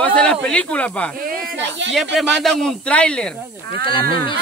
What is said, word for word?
Hacen las películas, pa. Siempre mandan un tráiler.